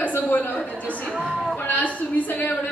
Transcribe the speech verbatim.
असं बोलावं त्याच्याशी, पण आज तुम्ही सगळे एवढे